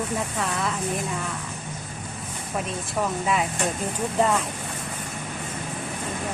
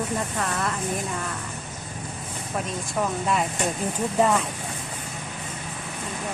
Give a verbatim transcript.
นะคะอันนี้นะพอดีช่องได้เปิด ยูทูบ ได้